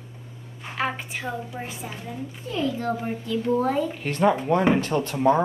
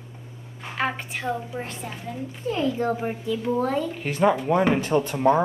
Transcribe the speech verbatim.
October seventh. There you go, birthday boy. He's not one until tomorrow.